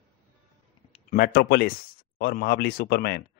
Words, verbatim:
metropolis और महाबली Superman